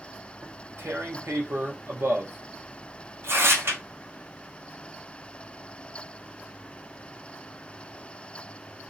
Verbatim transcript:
tearing paper above.